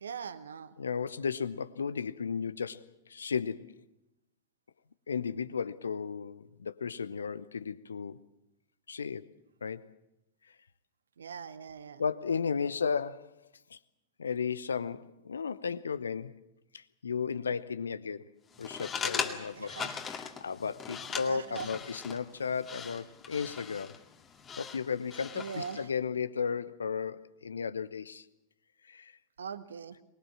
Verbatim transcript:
Yeah, no. You know, what's the use of uploading it when you just send it individually to the person you're intended to see it, right? Yeah, yeah, yeah. But anyways, uh, it is um, no, no, thank you again. You enlightened me again. There's something about about TikTok, about the Okay. Snapchat, about Instagram. Hope you can we can talk this Yeah. again later or any other days. Okay.